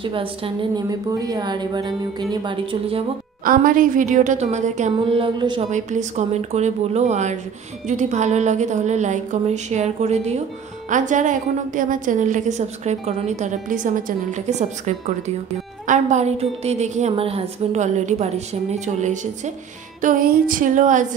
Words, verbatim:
বাস স্ট্যান্ডে নেমে পড়ি আর এবার আমি ওকে নিয়ে বাড়ি চলে যাব। আমার এই ভিডিওটা তোমাদের কেমন লাগলো সবাই প্লিজ কমেন্ট করে বলো, আর যদি ভালো লাগে তাহলে লাইক কমেন্ট শেয়ার করে দিও, আর যারা এখন অবধি আমার চ্যানেলটাকে সাবস্ক্রাইব করোনি তারা প্লিজ আমার চ্যানেলটাকে সাবস্ক্রাইব করে দিও। আর বাড়ি ঢুকতেই দেখি আমার হাজব্যান্ড অলরেডি বাড়ির সামনে চলে এসেছে। তো এই ছিল আজ